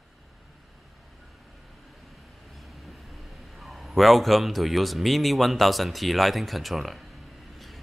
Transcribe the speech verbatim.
Welcome to use Mini one thousand T lighting controller.